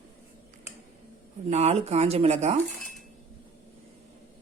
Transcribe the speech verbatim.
நாலு காஞ்ச மிளகாய்,